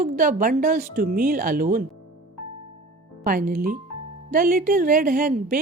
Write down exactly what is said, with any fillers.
took the bundles to meal alone. Finally, the little red hen begged